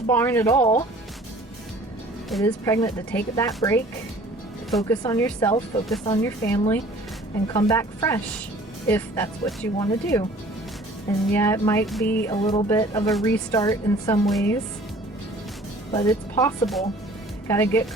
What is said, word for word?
barn at all. It is pregnant to take that break, focus on yourself, focus on your family, and come back fresh if that's what you want to do. And yeah, it might be a little bit of a restart in some ways, but it's possible. Got to get